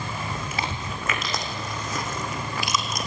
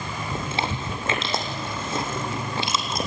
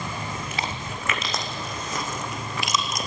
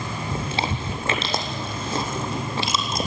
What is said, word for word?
(no speech)